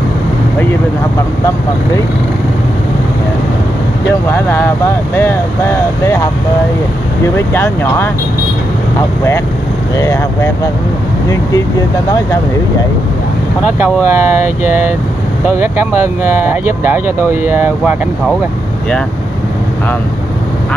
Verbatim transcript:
bởi vì mình học bằng tâm bằng trí, chứ không phải là để để, để học như mấy cháu nhỏ học vẹt thì học vẹt là nguyên chi như ta nói sao mình hiểu vậy. Họ nói câu uh, tôi rất cảm ơn uh, đã giúp đỡ cho tôi uh, qua cảnh khổ kìa. Dạ. Yeah. Um.